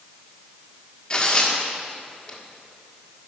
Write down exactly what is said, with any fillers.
(no speech)